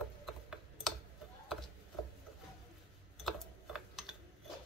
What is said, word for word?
(no speech)